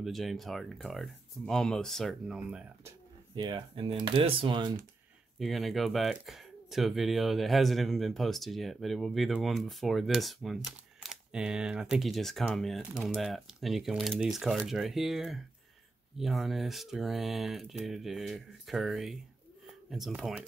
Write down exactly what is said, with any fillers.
The James Harden card. I'm almost certain on that. Yeah, and then this one, you're going to go back to a video that hasn't even been posted yet, but it will be the one before this one. And I think you just comment on that, and you can win these cards right here. Giannis, Durant, Curry, and some points.